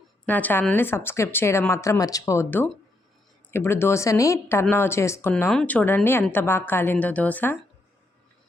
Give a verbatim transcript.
నా ఛానల్ని సబ్స్క్రైబ్ చేయడం మాత్రం మర్చిపోవద్దు. ఇప్పుడు దోశని టర్న్ చేసుకున్నాం. చూడండి ఎంత బాగా కాలిందో దోశ.